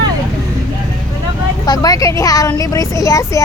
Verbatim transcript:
Pag barker diha aron libre siya siya.